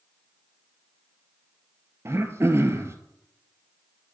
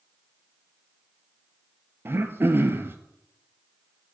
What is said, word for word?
(no speech)